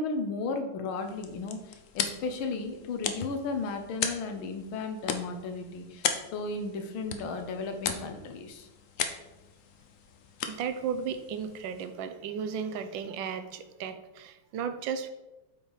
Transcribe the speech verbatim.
More broadly, you know, especially to reduce the maternal and infant uh, mortality. So, in different uh, developing countries. That would be incredible using cutting edge tech, not just